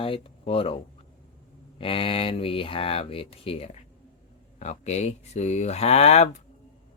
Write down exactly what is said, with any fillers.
right photo, and we have it here. Okay, so you have